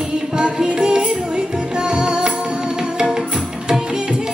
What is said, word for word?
পাখিদের